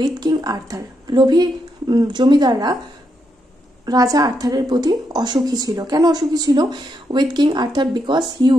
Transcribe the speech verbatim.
With king Arthur. লোভী জমিদাররা রাজা আর্থারের প্রতি অসুখী ছিল। কেন অসুখী ছিল? With king Arthur because he